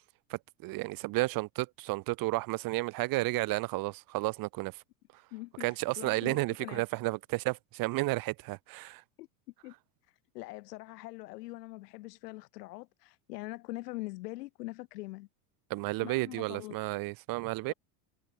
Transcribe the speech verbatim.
فت يعني ساب لنا شنطته شنطته وراح مثلا يعمل حاجه، رجع لقينا خلاص خلصنا كنافه. ما كانش اصلا قايل لنا ان في كنافه، كنافه. احنا اكتشفنا شمينا ريحتها. لا هي بصراحة حلوة قوي، وانا ما بحبش فيها الاختراعات. يعني انا الكنافة بالنسبة لي كنافة كريمة المهلبيه دي مهما ولا طل. اسمها ايه؟ اسمها مهلبيه.